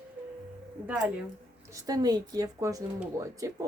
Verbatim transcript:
Далі, штани, які є в кожному лоті.